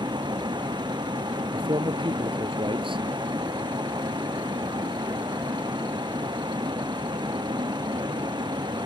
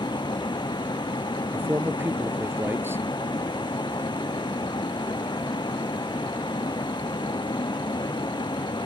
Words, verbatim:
Former people take rights.